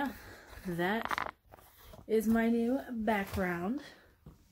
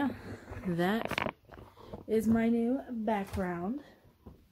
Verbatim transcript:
that is my new background.